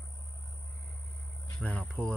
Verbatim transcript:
And then I'll pull it